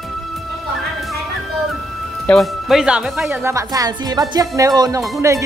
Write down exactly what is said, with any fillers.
Em còn ăn được hai bát cơm. Em ơi, bây giờ mới phát hiện ra bạn sai là si bắt chiếc neon không, không nên